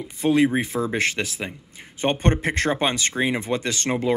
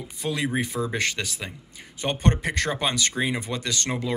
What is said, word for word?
fully refurbish this thing. So I'll put a picture up on screen of what this snowblower